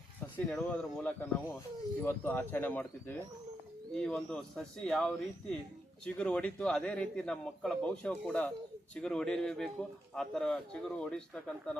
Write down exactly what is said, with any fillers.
ಸಸಿ ನೆಡುವುದರ ಮೂಲಕ ನಾವು ಇವತ್ತು ಆಚರಣೆ ಮಾಡ್ತಿದ್ದೇವೆ. ಈ ಒಂದು ಸಸಿ ಯಾವ ರೀತಿ ಚಿಗುರು ಹೊಡಿತು ಅದೇ ರೀತಿ ನಮ್ಮ ಮಕ್ಕಳ ಭವಿಷ್ಯವು ಕೂಡ ಚಿಗುರು ಹೊಡಿಬೇಕು. ಆ ಥರ ಚಿಗುರು ಹೊಡಿಸ್ತಕ್ಕಂಥ